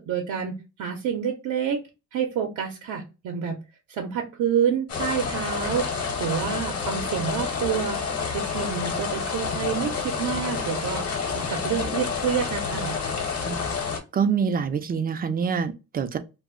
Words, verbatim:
โดยการหาสิ่งเล็กๆให้โฟกัสค่ะอย่างแบบสัมผัสพื้นใต้เท้าหรือว่าฟังเสียงรอบตัววิธีนี้ก็จะช่วยให้ไม่คิดมากแล้วก็กับเรื่องเครียดๆนะคะ ก็มีหลายวิธีนะคะเนี่ยเดี๋ยวจะ